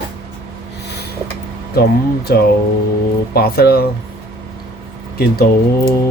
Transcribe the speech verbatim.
咁就白色啦，見到